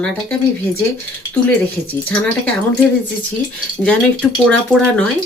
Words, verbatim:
ছানাটাকে আমি ভেজে তুলে রেখেছি। ছানাটাকে এমন ভেজেছি যেন একটু পোড়া পোড়া নয়,